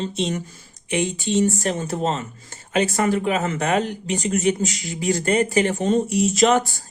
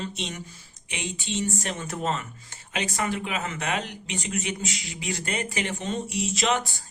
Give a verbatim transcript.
in eighteen seventy-one. Alexander Graham Bell bin sekiz yüz yetmiş birde telefonu icat